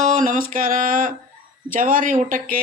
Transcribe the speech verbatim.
ನಮಸ್ಕಾರ. ಜವಾರಿ ಊಟಕ್ಕೆ